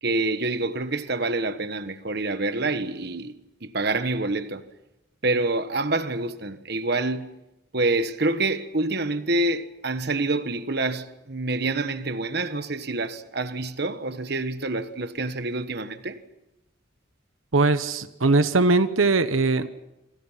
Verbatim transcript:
que yo digo, creo que esta vale la pena mejor ir a verla y, y, y pagar mi boleto. Pero ambas me gustan. E igual, pues creo que últimamente han salido películas medianamente buenas. No sé si las has visto, o sea, si has visto las, las que han salido últimamente. Pues honestamente, eh,